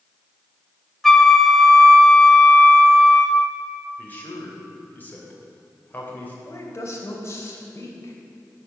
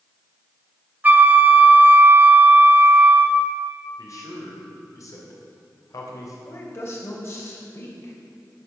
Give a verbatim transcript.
Be sure, he said. How can he? Why it does not speak?